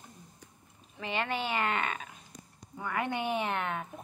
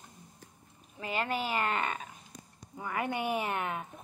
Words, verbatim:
Mẹ nè, ngoại nè.